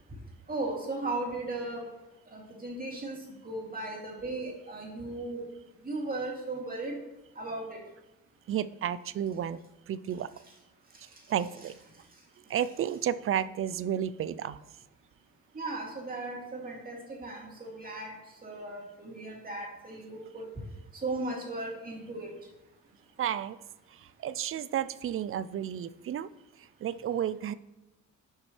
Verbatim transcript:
Oh, so how did uh, uh, presentations go? By the way, uh, you you were so worried about it. It actually went pretty well, thankfully. I think the practice really paid off. Yeah, so that's a fantastic. I'm so glad uh, to hear that. So you put so much work into it. Thanks. It's just that feeling of relief, you know? Like a weight that